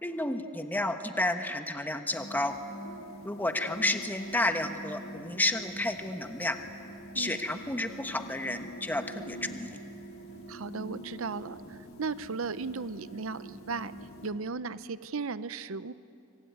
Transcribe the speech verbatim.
运动饮料一般含糖量较高，如果长时间大量喝，容易摄入太多能量，血糖控制不好的人就要特别注意。好的，我知道了。那除了运动饮料以外，有没有哪些天然的食物